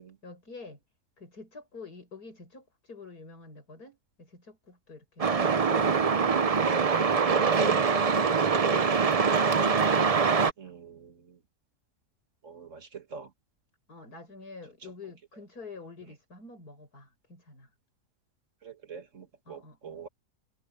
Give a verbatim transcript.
여기에 그 제첩국, 이, 여기 제첩국집으로 유명한 데거든? 제첩국도 이렇게. 음, 어, 맛있겠다. 어, 나중에 여기 제첩국이래. 근처에 올 일 음, 있으면 한번 먹어봐. 괜찮아. 그래, 그래. 한번 어, 꼭 어, 어. 먹어봐.